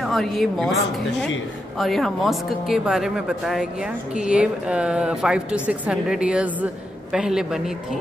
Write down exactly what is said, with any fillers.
और ये मॉस्क है और यहाँ मॉस्क के बारे में बताया गया कि ये five to six hundred years पहले बनी थी।